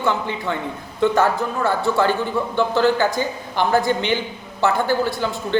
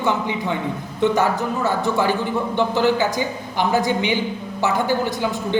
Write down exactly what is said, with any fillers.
Complete হয়নি। তো তার জন্য রাজ্য কারিগরি দপ্তরের কাছে আমরা যে মেল পাঠাতে বলেছিলাম স্টুডেন্ট